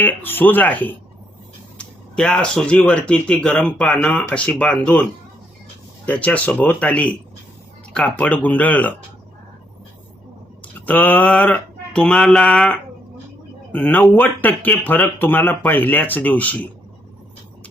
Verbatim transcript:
सूज आहे त्या सुजीवरती ती गरम पानं अशी बांधून त्याच्या सभोवताली कापड गुंडळलं तर तुम्हाला नव्वद टक्के फरक तुम्हाला पहिल्याच दिवशी